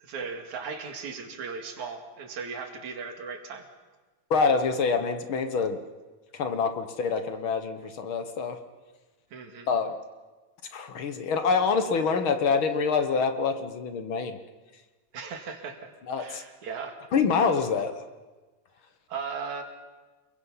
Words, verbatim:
the, the hiking season's really small, and so you have to be there at the right time. Right, I was gonna say, yeah, Maine's, Maine's a kind of an awkward state, I can imagine, for some of that stuff. Mm-hmm. Uh, it's crazy. And I honestly learned that today. I didn't realize that Appalachians ended in Maine. Nuts. Yeah. How many miles is that? Uh,